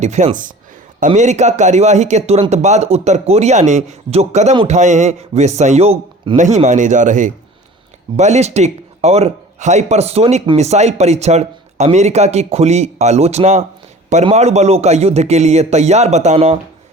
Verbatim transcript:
Defence. America कार्यवाही के तुरंत बाद उत्तर कोरिया ने जो कदम उठाए हैं वे संयोग नहीं माने जा रहे। बैलिस्टिक और हाइपरसोनिक मिसाइल परीक्षण, अमेरिका की खुली आलोचना, परमाणु बलों का युद्ध के लिए तैयार बताना,